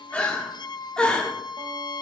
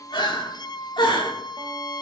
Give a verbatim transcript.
(no speech)